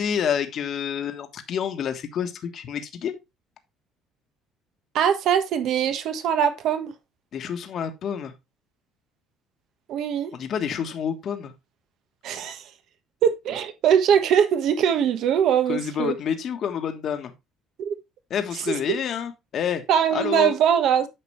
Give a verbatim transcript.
avec euh, un triangle là, c'est quoi ce truc? Vous m'expliquez? Ah, ça, c'est des chaussons à la pomme. Des chaussons à la pomme. Oui, On oui. dit pas des chaussons aux pommes? Bah, chacun dit comme il veut, hein, Connaissez pas votre monsieur. métier ou quoi, ma bonne dame? Eh, faut se réveiller, hein? Eh, Ça n'a rien à allô? voir, hein.